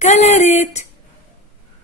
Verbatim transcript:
Galerit!